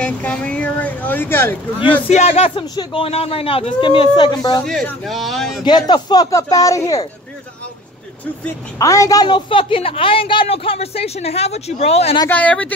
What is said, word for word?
Ain't coming here right? Oh, you got it. Good you see, I got some shit going on right now. Just give me a second, bro. No, I ain't Get the fuck up out of here. two fifty. I ain't got no fucking, I ain't got no conversation to have with you, bro. And I got everything.